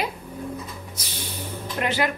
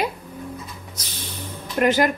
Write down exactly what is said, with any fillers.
pressure